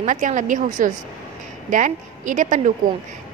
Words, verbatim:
kalimat yang lebih khusus. Dan ide pendukung.